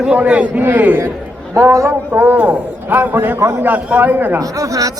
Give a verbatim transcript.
ตัวเลขที่บอลงโตทางคนนี้ขออนุญาตปล่อยกันนะ